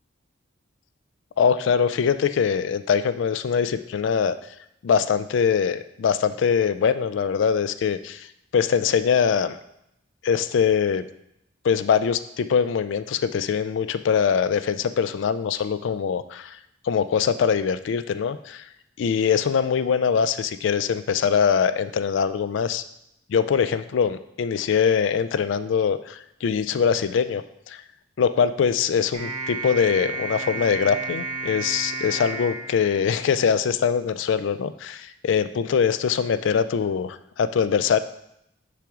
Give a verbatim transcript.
Oh, claro, fíjate que el taekwondo es una disciplina bastante, bastante buena, la verdad, es que pues te enseña este, pues varios tipos de movimientos que te sirven mucho para defensa personal, no solo como, como cosa para divertirte, ¿no? Y es una muy buena base si quieres empezar a entrenar algo más. Yo, por ejemplo, inicié entrenando jiu-jitsu brasileño, lo cual pues es un tipo de, una forma de grappling, es, es algo que, que se hace estando en el suelo, ¿no? El punto de esto es someter a tu, a tu adversario.